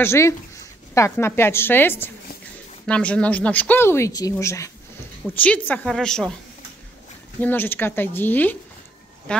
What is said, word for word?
Скажи, так, на пять-шесть. Нам же нужно в школу идти уже. Учиться хорошо. Немножечко отойди. Так.